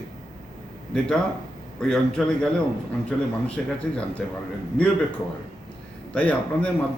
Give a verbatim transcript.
যেটা ওই অঞ্চলে গেলে অঞ্চলের মানুষের কাছে জানতে পারবেন নিরপেক্ষভাবে। তাই আপনাদের